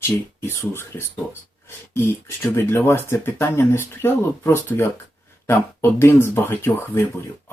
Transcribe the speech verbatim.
чи Ісус Христос. І щоб для вас це питання не стояло просто як там один з багатьох виборів,